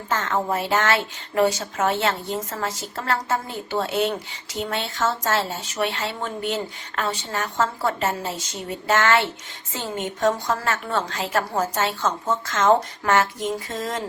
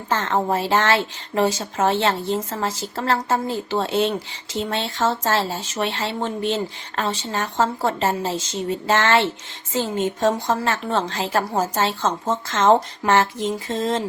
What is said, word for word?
ตาเอาไว้ได้โดยเฉพาะอย่างยิ่งสมาชิกกำลังตำหนิตัวเองที่ไม่เข้าใจและช่วยให้มุนบินเอาชนะความกดดันในชีวิตได้สิ่งนี้เพิ่มความหนักหน่วงให้กับหัวใจของพวกเขามากยิ่งขึ้น